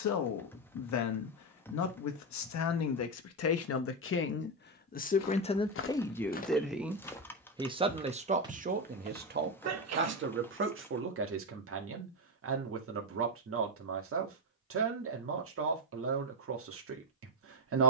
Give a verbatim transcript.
So then, notwithstanding the expectation of the king, the superintendent paid you, did he? He suddenly stopped short in his talk, cast a reproachful look at his companion, and with an abrupt nod to myself, turned and marched off alone across the street. And